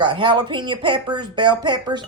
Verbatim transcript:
Got jalapeno peppers, bell peppers,